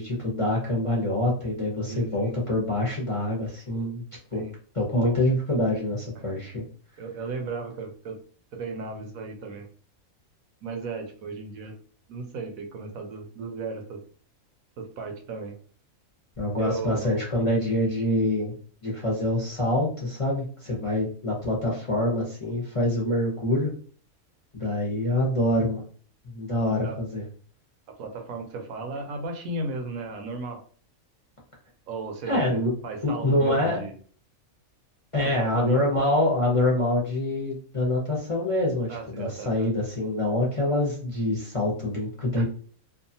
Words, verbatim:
tipo, dá a cambalhota e daí você volta por baixo da água, assim, tipo, Sim. tô com muita dificuldade nessa parte. Eu, eu lembrava que eu, que eu treinava isso aí também. Mas é, tipo, hoje em dia, não sei, tem que começar do, do zero essas, essas partes também. Eu gosto Eu- bastante quando é dia de, de fazer o salto, sabe? Que você vai na plataforma assim e faz o mergulho. Daí eu adoro, mano. Da hora A, fazer. a plataforma que você fala é a baixinha mesmo, né? A normal. Ou É, você n- faz n- salto não mesmo é. de É, salto a olímpico. normal, a normal de, da natação mesmo, Ah, tipo, sim, da natação. saída assim, não aquelas de salto olímpico, daí